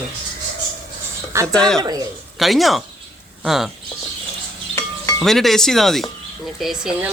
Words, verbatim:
കഴിഞ്ഞോ? ആ, അപ്പം ഇനി ടേസ്റ്റ് ചെയ്താൽ മതി.